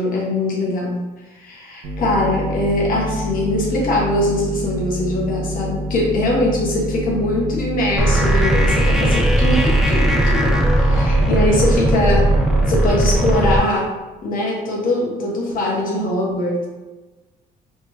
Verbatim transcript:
É muito legal. Cara, é assim, inexplicável a sensação de você jogar, sabe? Porque realmente você fica muito imerso no jogo, você tá fazendo tudo, tudo, tudo. E aí você fica. Você pode explorar, né, todo, todo o vale de Hogwarts.